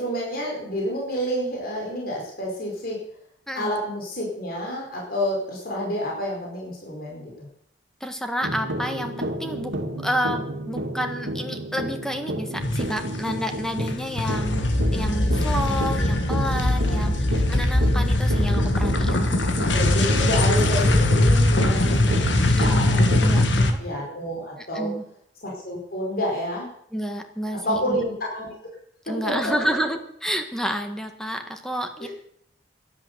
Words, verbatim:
Instrumennya dirimu milih, eee, ini nggak spesifik Mmm. alat musiknya atau terserah deh apa yang penting instrumen gitu? Terserah apa yang penting buk eee, bukan ini lebih ke ini bisa sih Kak, nada nadanya yang yang slow, yang pelan, yang menenangkan itu sih yang aku perhatiin. Jadi nggak harus spesifik ini instrumen musik, eee, Iya. misalnya piano atau Mhm. saxophone, nggak ya? Enggak enggak Atau sih, enggak. kulintang gitu? Enggak. Enggak ada Kak, aku ya